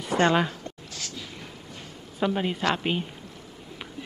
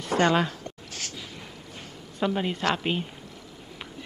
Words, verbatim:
Stella. Somebody's happy.